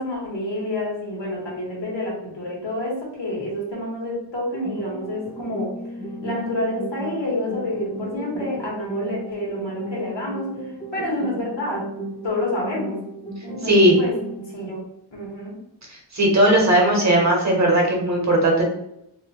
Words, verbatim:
como familias y bueno, también depende de la cultura y todo esto, que esos temas no se tocan y digamos es como la naturaleza está ahí y ahí va a sobrevivir por siempre, hagámosle eh, lo malo que le hagamos, pero eso no es verdad, todos lo sabemos. Entonces, Sí, pues sí, yo, ujú, sí, todos lo sabemos y además es verdad que es muy importante